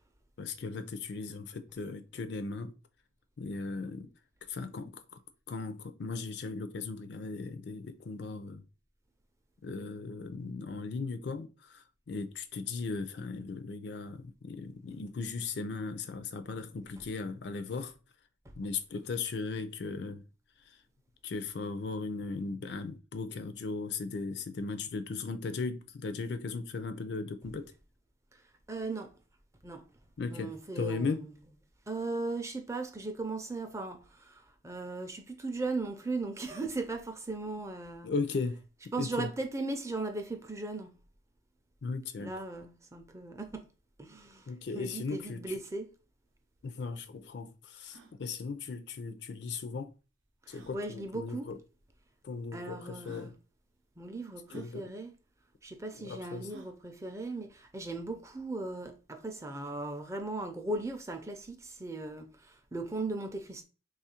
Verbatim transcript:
Parce que là, tu utilises en fait euh, que les mains. Et, euh, enfin, quand, quand, quand- quand- moi, j'ai déjà eu l'occasion de regarder des, des- des combats euh, euh, en ligne, quoi. Et tu te dis, euh, enfin, le, le gars, il, il bouge juste ses mains, ça, ça va pas l'air compliqué à, à les voir. Mais je peux t'assurer que qu'il faut avoir une, une- un beau cardio. C'est des, c'est des matchs de douze rounds. T'as déjà eu, t'as déjà eu l'occasion de faire un peu de, de combat? Euh, non, non. Ok. On fait, T'aurais on... aimé? Euh, je sais pas, parce que j'ai commencé, enfin, euh, je suis plus toute jeune non plus, donc c'est pas forcément. euh, Ok. Je pense que j'aurais Ok. peut-être aimé si j'en avais fait plus jeune. Ok. Là, euh, c'est un peu. Ok. Je Et me dis, sinon, t'es vite tu, tu... blessé. Non, je comprends. Et sinon, tu, tu, tu lis souvent? C'est quoi Ouais, je ton, lis ton beaucoup. livre, ton livre Alors, euh, préféré? mon livre Parce que le- préféré, je sais pas si j'ai un après, c'est- livre préféré, mais j'aime beaucoup. euh, Après, c'est un- vraiment un gros livre, c'est un classique, c'est euh, Le Comte de Monte Cristo.